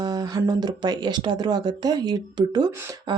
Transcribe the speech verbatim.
ಹನ್ನೊಂದು ರೂಪಾಯಿ ಎಷ್ಟಾದರೂ ಆಗುತ್ತೆ ಇಟ್ಬಿಟ್ಟು